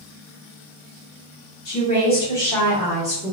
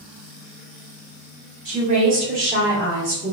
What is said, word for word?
She raised her shy eyes from